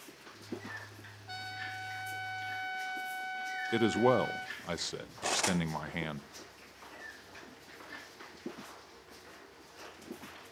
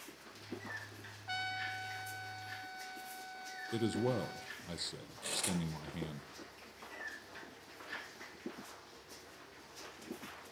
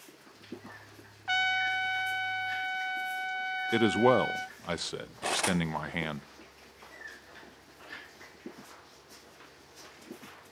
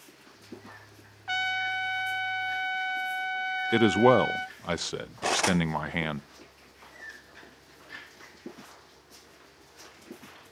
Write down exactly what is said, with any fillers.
It is well, I said, extending my hand.